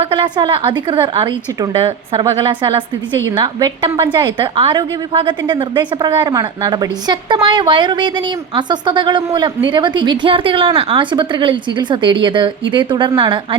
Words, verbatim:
സർവകലാശാല അധികൃതർ അറിയിച്ചിട്ടുണ്ട്. സർവകലാശാല സ്ഥിതി ചെയ്യുന്ന വെട്ടം പഞ്ചായത്ത് ആരോഗ്യ വിഭാഗത്തിന്റെ നിർദ്ദേശപ്രകാരമാണ് നടപടി. ശക്തമായ വയറുവേദനയും അസ്വസ്ഥതകളും മൂലം നിരവധി വിദ്യാർത്ഥികളാണ് ആശുപത്രികളിൽ ചികിത്സ തേടിയത്. ഇതേ തുടർന്നാണ്